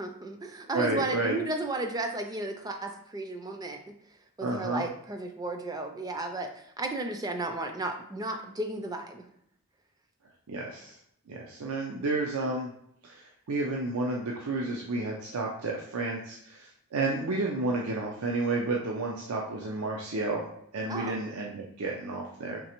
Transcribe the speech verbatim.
I was Right, wondering who right. doesn't want to dress like, you know, the classic Parisian woman with her, Uh-huh. like, perfect wardrobe, yeah, but I can understand not wanting not not digging the vibe. Yes, yes, and then there's, um we even one of the cruises we had stopped at France, and we didn't wanna get off anyway, but the one stop was in Marseille, and we Oh. didn't end up getting off there.